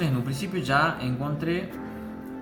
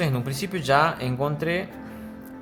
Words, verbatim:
En un principio ya encontré